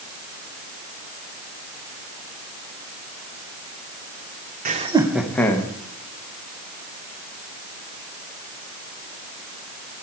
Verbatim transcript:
(no speech)